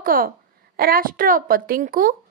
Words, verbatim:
ରାଷ୍ଟ୍ରପତିଙ୍କୁ